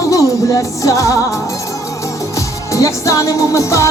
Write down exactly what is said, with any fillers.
Губляться, як станемо ми пар.